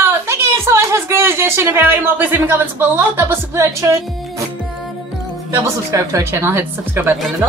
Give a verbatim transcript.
So, thank you so much for this suggestion. If you have any more, please leave me comments below. Double subscribe to our, double subscribe to our channel. Hit the subscribe button in the middle.